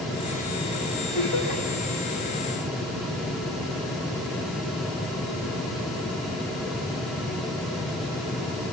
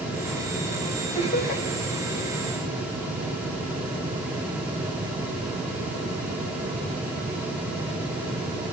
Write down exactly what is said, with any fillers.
(no speech)